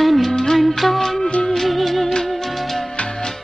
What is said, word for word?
అని అంటోంది